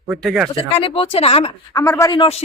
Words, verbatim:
কোথা থেকে আসছেন? কানে পৌঁছে না, আমার বাড়ি নরসিংদী।